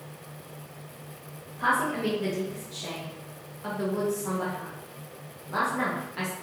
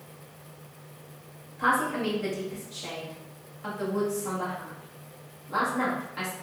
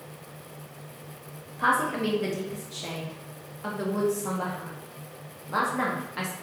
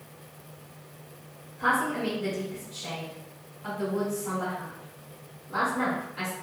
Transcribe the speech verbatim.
Passing amid the deepest shade of the wood's somber heart. Last night I